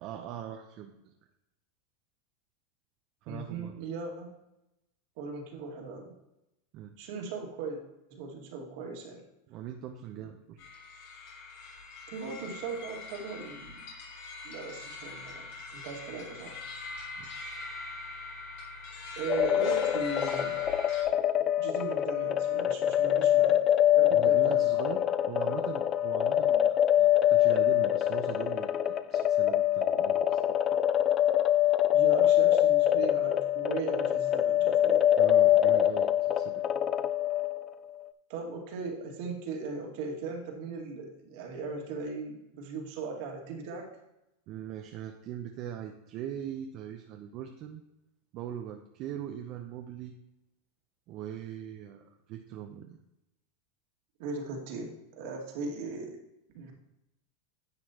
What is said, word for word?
आ, आرخم بالنسبه لي. فانا هاخد مهم. برضه. يا برضه من كيبو حلو أوي. مم. شنو شابه كويس، برضه شابه كويس يعني. ومين تومسون جامد برضه. في برضه الشوت أوت حلوة ال- لا بس مش مهم يعني. أنت عايز ثلاثة صح؟ إيه إيه رأيك في جيتي ماكدانيالز؟ مش مش مش معاك ماكدانيالز صغير. هو عامة هو عامة ما كانش هيعجبني، بس هو صدمني السلسلة دي بتاعت بريكس. يا actually actually he's playing out way out his level جيتي. اه جامد أوي السلسلة دي. طب اوكي I think آه، اوكي كده انت مين ال... يعني اعمل كده ايه ريفيو بسرعة كده عن التيم بتاعك. ماشي، أنا التيم بتاعي تري، تايريس هاليبرتون، باولو بانكيرو، إيفان موبلي، وفيكتور رومبانيا. really good team. آه، فريق